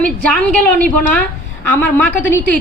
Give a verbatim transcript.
আমি জান গেল নিব না, আমার মাকে তো নিতেই